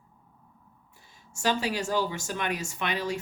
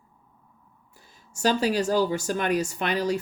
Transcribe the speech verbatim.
Something is over. Somebody is finally